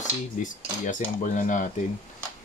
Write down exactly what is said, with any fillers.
See, this i-assemble na natin.